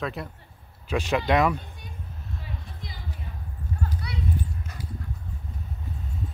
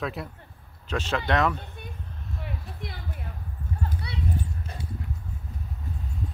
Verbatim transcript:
Second, just shut down.